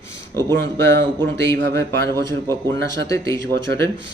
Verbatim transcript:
উপরন্তু উপরন্তু এইভাবে পাঁচ বছর পর কন্যার সাথে তেইশ বছরের